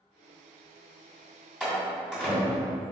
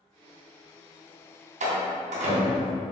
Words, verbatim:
(no speech)